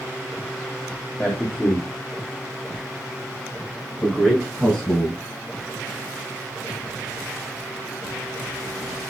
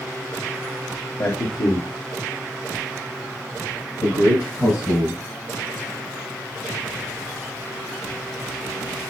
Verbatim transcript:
Epically, a great household.